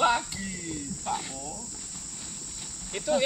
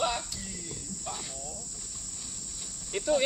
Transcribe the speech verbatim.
lagi, Pak Mo. Itu